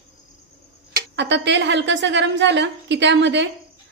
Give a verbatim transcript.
आता तेल हलकंसं गरम झालं की त्यामध्ये